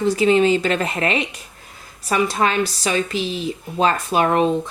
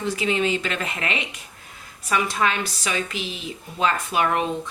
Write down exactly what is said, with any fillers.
was giving me a bit of a headache. Sometimes soapy white floral